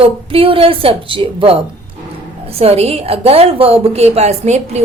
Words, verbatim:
तो plural subject verb, sorry अगर verb के पास में